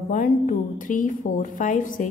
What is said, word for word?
one, two, three, four, five, six.